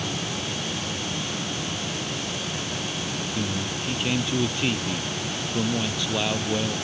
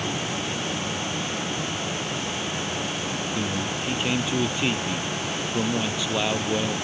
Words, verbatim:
You know, he came to a teepee from whence wild well